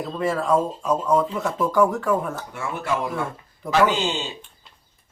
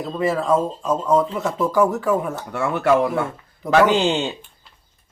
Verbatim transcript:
ก็บ่แม่นเอาเอาเอาตัวกับตัวเก่าคือเก่าหั่นล่ะตัวเก่าคือเก่าเนาะบัดนี้